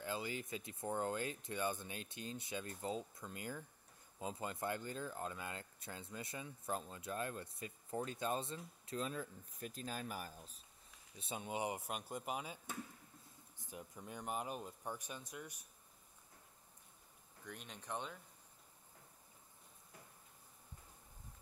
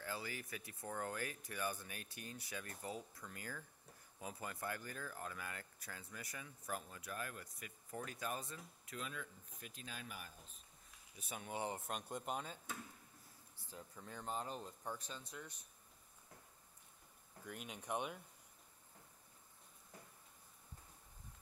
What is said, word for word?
L E fifty-four oh eight two thousand eighteen Chevy Volt Premier, one point five liter automatic transmission, front wheel drive with forty thousand two hundred fifty-nine miles. This one will have a front clip on it. It's the Premier model with park sensors, green in color.